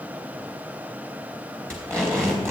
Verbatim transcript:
(no speech)